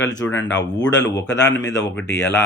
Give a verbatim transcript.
చూడండి ఆ ఊడలు ఒకదాని మీద ఒకటి ఎలా